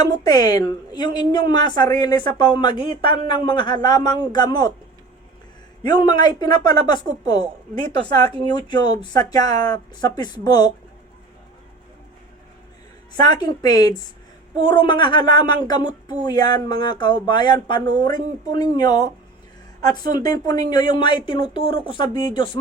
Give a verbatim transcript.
gamutin yung inyong mga sarili sa pamamagitan ng mga halamang gamot. Yung mga ipinapalabas ko po dito sa aking YouTube, sa, sa Facebook, sa aking page, puro mga halamang gamot po yan mga kaubayan. Panurin po ninyo at sundin po ninyo yung mga itinuturo ko sa videos.